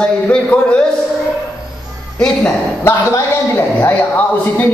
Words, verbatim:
بين كل اس اثنين. لاحظوا معايا عندي هي اس اثنين